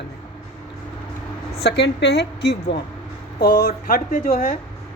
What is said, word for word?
second पे है cube warm और थर्ड पे जो है